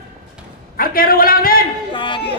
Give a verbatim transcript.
Arkero, wala men!